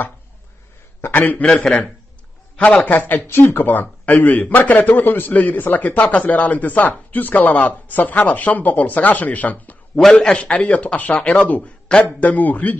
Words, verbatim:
عن من الكلام هذا الكاس أجيب كبران أيوة مركلة توحد إسلام إسلا كتاب كاس ليرى الانتصار جزء كلابات صفحة شن بقول سقاشن يشن والأشعرية الشاعرة قدموا رجل